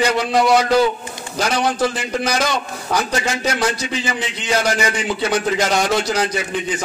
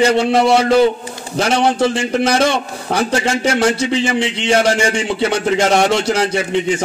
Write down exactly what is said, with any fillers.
ఉన్నవాళ్ళు ధనవంతులు తింటున్నారో అంతకంటే మంచి బియ్యం మీకు ఇవ్వాలనేది ముఖ్యమంత్రి గారి ఆలోచన అని చెప్పి